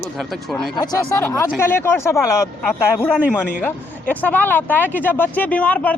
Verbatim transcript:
घर तक छोड़ने का। अच्छा सर, आजकल एक और सवाल आता है, बुरा नहीं मानिएगा, एक सवाल आता है कि जब बच्चे बीमार पड़ते